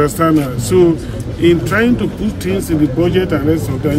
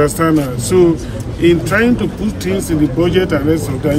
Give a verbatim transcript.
Understand that? So in trying to put things in the budget and rest of that,